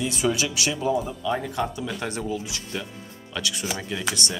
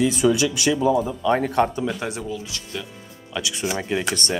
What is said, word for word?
Bir söyleyecek bir şey bulamadım. Aynı kartın Metalize Gold'u çıktı. Açık söylemek gerekirse.